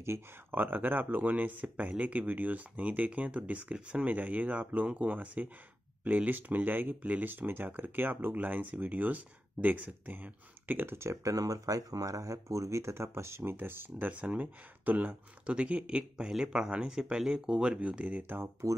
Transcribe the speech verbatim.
की। और अगर आप लोगों ने इससे पहले के वीडियोस नहीं देखे हैं तो डिस्क्रिप्शन में जाइएगा, आप लोगों को वहाँ से प्लेलिस्ट मिल जाएगी। प्लेलिस्ट में जा करके आप लोग लाइन से वीडियोस देख सकते हैं। ठीक है, तो चैप्टर नंबर फाइव हमारा है पूर्वी तथा पश्चिमी दर्शन में तुलना। तो देखिए, एक पहले पढ़ाने से पहले एक ओवरव्यू दे देता हूँ। पूर्व